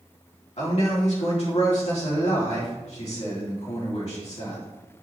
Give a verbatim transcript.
"Oh no, he's going to roast us alive," she said in the corner where she sat.